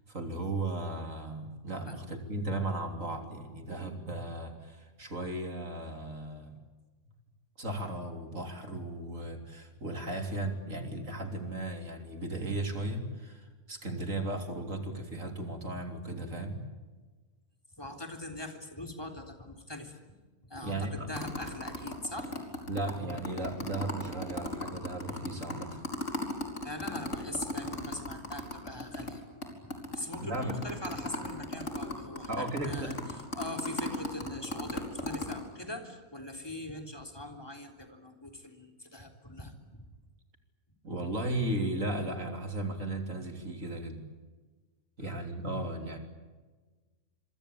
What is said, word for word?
فاللي هو لا، مختلفين تماما عن بعض. يعني دهب آه، شوية صحراء وبحر و... والحياة فيها يعني لحد ما يعني بدائية شوية. اسكندرية بقى خروجات وكافيهات ومطاعم وكده، فاهم؟ واعتقد ان هي في الفلوس برضه هتبقى مختلفة. يعني يعني اعتقد دهب اغلى اكيد، صح؟ لا يعني لا، دهب مش غالية على حاجة، دهب رخيصة عامة. يعني انا انا بحس دايما بسمع انها بتبقى غالية، بس ممكن لا يكون بس مختلف على حسب المكان برضه. هو اه هناك كده كده. اه آه، في فكرة الشواطئ مختلفة او كده، ولا في رينج اسعار معين بيبقى موجود في ال- في دهب كلها؟ والله لا لا، على حسب المكان اللي انت نازل فيه كده كده. يعني اه يعني